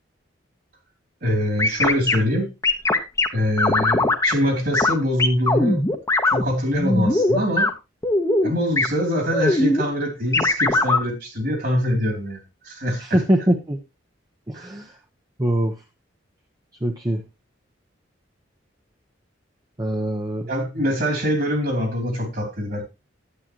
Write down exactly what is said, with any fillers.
Ee, şöyle söyleyeyim. Ee, çim makinesi bozulduğunu çok hatırlayamadım aslında ama e, bozulduysa da zaten her şeyi tamir ettiği Skips tamir etmiştir diye tahmin ediyorum yani. Of, çok iyi. Ee, Ya mesela şey bölüm de vardı, o da çok tatlıydı ben.